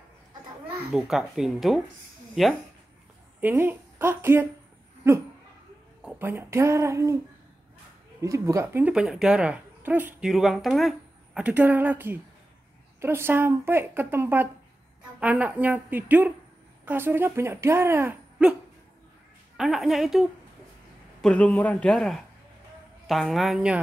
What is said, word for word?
Buka pintu, ya. Ini kaget. Loh, kok banyak darah ini? Jadi buka pintu banyak darah. Terus di ruang tengah ada darah lagi. Terus sampai ke tempat anaknya tidur, kasurnya banyak darah. Loh, anaknya itu berlumuran darah. Tangannya,